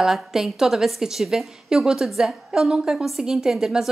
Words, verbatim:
ela tem toda vez que te vê. E o Guto diz, eu nunca consegui entender, mas